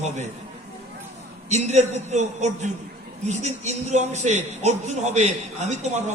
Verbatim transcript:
হবে। ইন্দ্রের পুত্র অর্জুন, তুমি সেদিন ইন্দ্র অংশে অর্জুন হবে, আমি তোমার